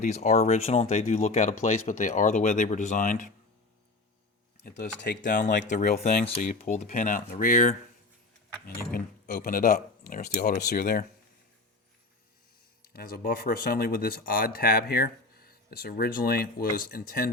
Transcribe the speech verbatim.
These are original. They do look out of place, but they are the way they were designed. It does take down like the real thing, so you pull the pin out in the rear, and you can open it up. There's the auto sear there. As a buffer assembly with this odd tab here. This originally was intended